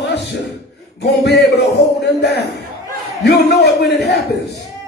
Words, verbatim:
usher gonna be able to hold them down. You'll know it when it happens.